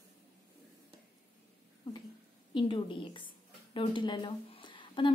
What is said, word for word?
Okay into D X ഡൗട്ടില്ലല്ലോ.